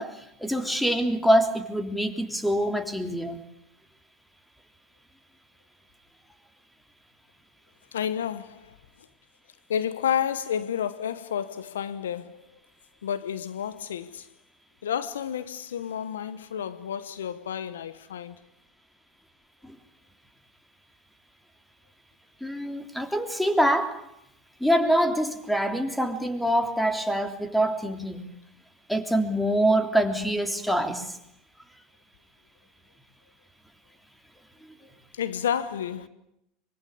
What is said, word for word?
It's a shame because it would make it so much easier. I know. It requires a bit of effort to find them, but it's worth it. It also makes you more mindful of what you're buying, I find. Hmm, I can see that. You're not just grabbing something off that shelf without thinking. It's a more conscious choice. Exactly.